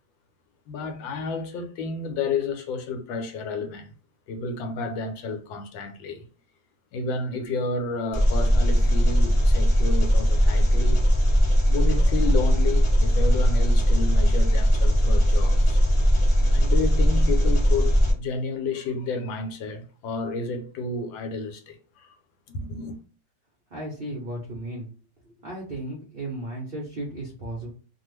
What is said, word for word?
But I also think there is a social pressure element. People compare themselves constantly. Even if you're uh, personally feel secure without a title, would it feel lonely if everyone else still measure themselves through jobs? And do you think people could genuinely shift their mindset, or is it too idealistic? I see what you mean. I think a mindset shift is possible,